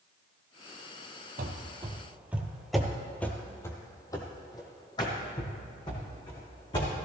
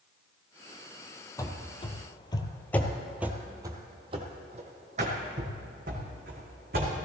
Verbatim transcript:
(no speech)